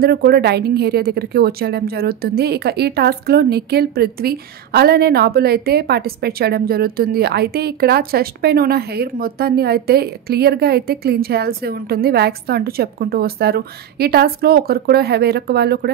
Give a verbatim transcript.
అందరూ కూడా dining area దగ్గరికి వచ్చేయడం జరుగుతుంది. ఇక ఈ టాస్క్లో నిఖిల్, పృథ్వీ అలానే నాబుల్ అయితే పార్టిసిపేట్ చేయడం జరుగుతుంది. అయితే ఇక్కడ చెస్ట్ పైన ఉన్న హెయిర్ మొత్తాన్ని అయితే క్లియర్గా అయితే క్లీన్ చేయాల్సి ఉంటుంది వ్యాక్స్తో అంటూ చెప్పుకుంటూ వస్తారు. ఈ టాస్క్లో ఒకరు కూడా వేరొక వాళ్ళు కూడా